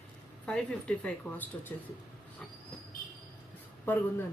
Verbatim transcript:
Five fifty five cost వచ్చేసి సూపర్గా ఉందండి.